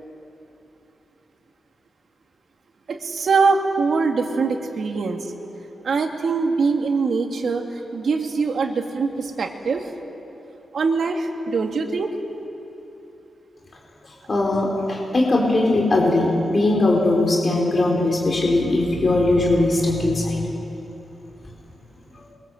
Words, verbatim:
It's a whole different experience. I think being in nature gives you a different perspective on life, don't you think? Uh, I completely agree. Being outdoors can ground you, especially if you're usually stuck inside.